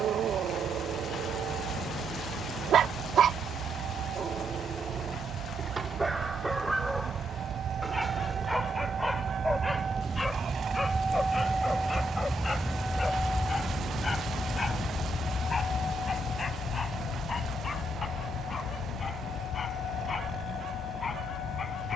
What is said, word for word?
(no speech)